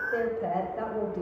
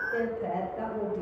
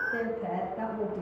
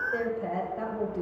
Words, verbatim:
Super, that will do.